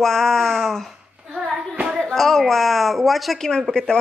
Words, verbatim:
Wow. Oh, wow. Watch aquí, mami, porque te va